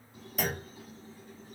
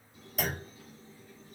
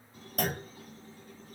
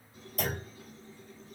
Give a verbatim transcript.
(no speech)